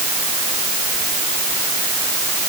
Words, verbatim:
(no speech)